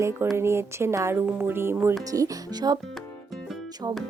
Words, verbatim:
করে নিয়েছে নাড়ু মুড়ি মুরগি সব সব